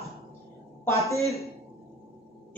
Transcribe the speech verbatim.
পাতের